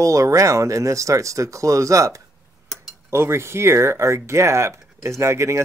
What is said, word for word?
roll around and this starts to close up, over here our gap is now getting a